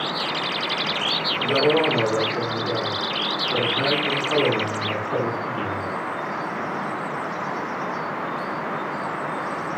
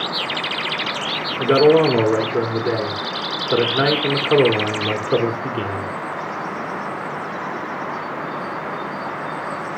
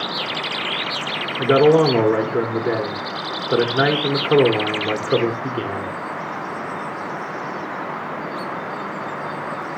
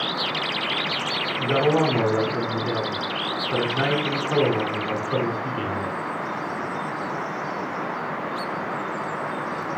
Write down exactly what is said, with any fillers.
We got a lawnmower right during the day, but at night in the color line, my troubles began.